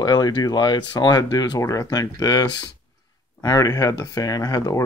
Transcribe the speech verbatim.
L E D lights. All I had to do was order, I think, this. I already had the fan. I had to order